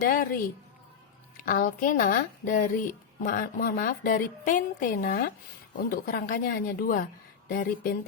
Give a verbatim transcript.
dari alkena, dari ma mohon maaf dari pentena untuk kerangkanya hanya dua, dari pentena